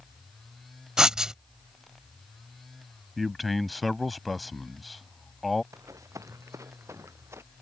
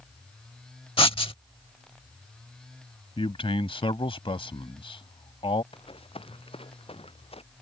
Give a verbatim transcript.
He obtained several specimens, all